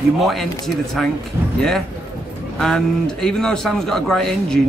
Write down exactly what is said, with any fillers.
You might empty the tank, yeah? And even though Sam's got a great engine,